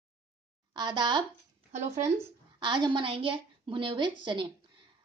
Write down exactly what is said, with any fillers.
आदाब। Hello friends, आज हम बनाएंगे भुने हुए चने।